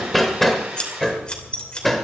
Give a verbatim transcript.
(no speech)